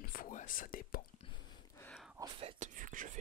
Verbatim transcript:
une fois, ça dépend. En fait, vu que je fais